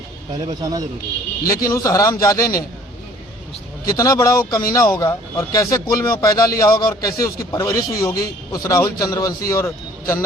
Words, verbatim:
पहले बचाना जरूरी है। लेकिन उस हरामजादे ने कितना बड़ा वो कमीना होगा और कैसे कुल में वो पैदा लिया होगा और कैसे उसकी परवरिश हुई होगी उस राहुल चंद्रवंशी और चंदन